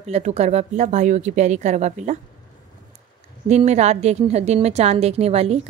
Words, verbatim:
पिला तू करवा पिला, भाइयों की प्यारी करवा पिला। दिन में रात देखने दिन में चांद देखने वाली